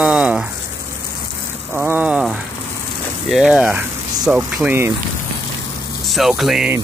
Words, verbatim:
Uh, uh, yeah, so clean, so clean.